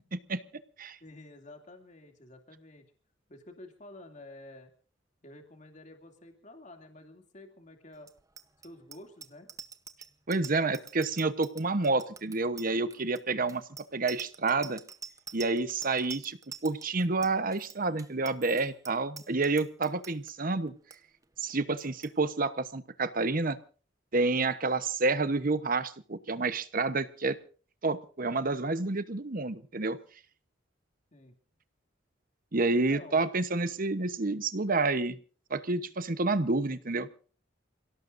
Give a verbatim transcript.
Exatamente, exatamente. Por isso que eu tô te falando, é, eu recomendaria você ir pra lá, né? Mas eu não sei como é que é seus gostos, né? Pois é, é porque assim, eu tô com uma moto, entendeu? E aí eu queria pegar uma assim pra pegar a estrada e aí sair, tipo, curtindo a, a estrada, entendeu? A B R e tal. E aí eu tava pensando, se, tipo assim, se fosse lá pra Santa Catarina, tem aquela Serra do Rio Rastro, pô, que é uma estrada que é top, pô, é uma das mais bonitas do mundo, entendeu? Sim. E aí eu Então, tava pensando nesse, nesse, nesse lugar aí. Só que, tipo assim, tô na dúvida, entendeu?